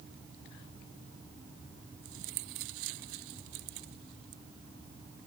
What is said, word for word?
(no speech)